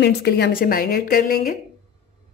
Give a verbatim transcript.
Minutes के लिए हम इसे मैरिनेट कर लेंगे।